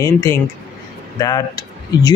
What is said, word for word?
main thing that you